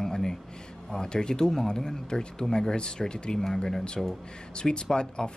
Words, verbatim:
ano eh, uh, thirty-two, mga ganun, thirty-two megahertz, thirty-three, mga ganun. So, sweet spot of